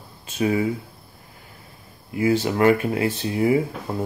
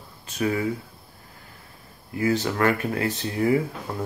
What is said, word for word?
to use American A C U on the